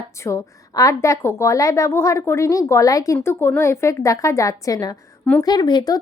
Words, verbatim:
আর দেখো গলায় ব্যবহার করিনি, গলায় কিন্তু কোনো এফেক্ট দেখা যাচ্ছে না। মুখের ভেতর